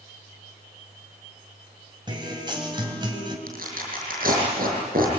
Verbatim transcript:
(no speech)